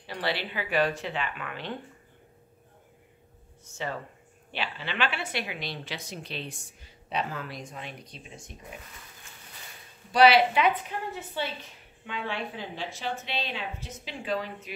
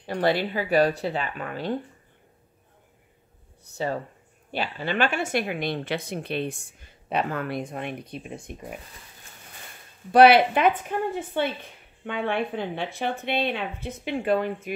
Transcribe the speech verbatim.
and letting her go to that mommy. So, yeah. And I'm not going to say her name just in case that mommy is wanting to keep it a secret. But that's kind of just like my life in a nutshell today. And I've just been going through